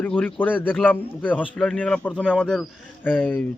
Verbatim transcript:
ঘুরি করে দেখলাম ওকে হসপিটালে নিয়ে গেলাম। প্রথমে আমাদের